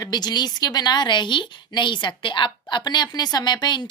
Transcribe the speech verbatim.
बिजली के बिना रह ही नहीं सकते। आप अपने अपने समय पे इन